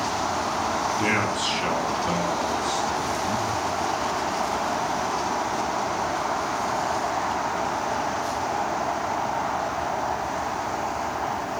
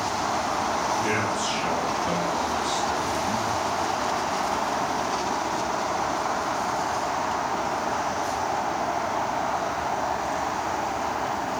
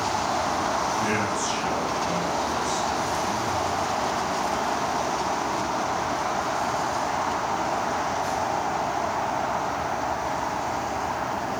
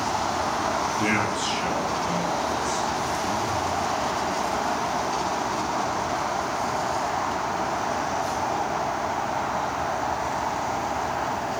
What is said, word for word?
Yes, sure.